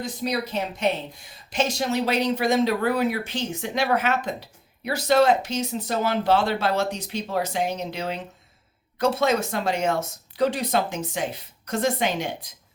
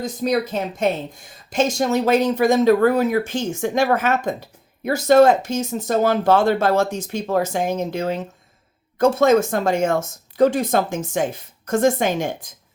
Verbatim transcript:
the smear campaign, patiently waiting for them to ruin your peace. It never happened. You're so at peace and so unbothered by what these people are saying and doing. Go play with somebody else. Go do something safe, because this ain't it.